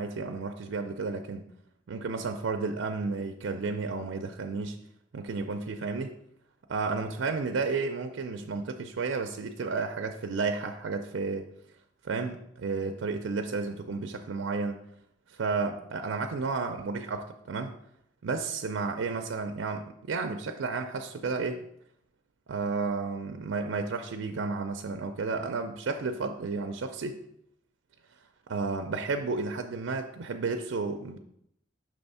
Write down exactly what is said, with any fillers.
حياتي، انا ما رحتش بيها قبل كده، لكن ممكن مثلا فرد الامن يكلمني او ما يدخلنيش، ممكن يكون فيه، فاهمني. آه انا متفاهم ان ده ايه ممكن مش منطقي شويه، بس دي بتبقى حاجات في اللائحه، حاجات في، فاهم. آه طريقه اللبس لازم تكون بشكل معين، فانا معاك ان هو مريح اكتر، تمام. بس مع ايه مثلا، يعني يعني بشكل عام حاسه كده ايه، آه ما, ما يطرحش بيه جامعه مثلا او كده. انا بشكل فض يعني شخصي، آه بحبه إلى حد ما، بحب لبسه